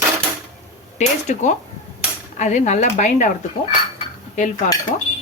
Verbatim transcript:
டேஸ்ட்டுக்கும் அது நல்லா பைண்ட் ஆகிறதுக்கும் ஹெல்ப்பாக இருக்கும்.